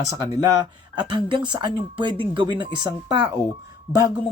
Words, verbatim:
sa kanila at hanggang saan yung pwedeng gawin ng isang tao bago mo